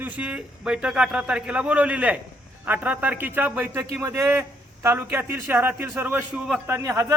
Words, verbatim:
दिवशी बैठक अठरा तारखेला बोलवलेली आहे. अठरा तारखेच्या बैठकीमध्ये तालुक्यातील शहरातील सर्व शिवभक्तांनी हजर